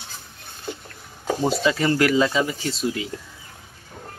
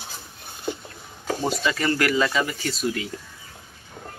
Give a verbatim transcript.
মোস্তাকিম বিল্লাহ খাবে খিচুড়ি।